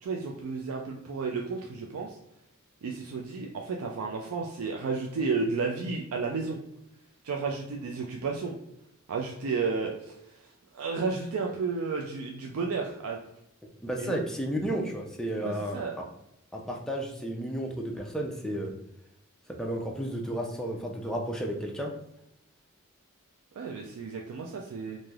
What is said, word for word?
Tu vois, ils ont pesé un peu le pour et le contre, je pense. Et ils se sont dit, en fait, avoir un enfant, c'est rajouter euh, de la vie à la maison. Tu vois, rajouter des occupations. Rajouter, euh, rajouter un peu euh, du, du bonheur. à- Bah Et ça, et puis c'est une union, tu vois. C'est euh, bah, c'est un, un- ça. un partage, c'est une union entre deux personnes. C'est, euh, ça permet encore plus de te, rassem- enfin, de te rapprocher avec quelqu'un. Ouais, mais c'est exactement ça. C'est